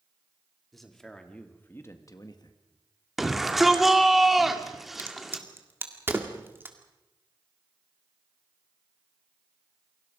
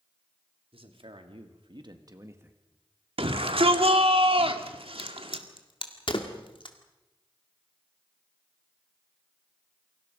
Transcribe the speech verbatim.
It isn't fair on you, for you didn't do anything. Come on!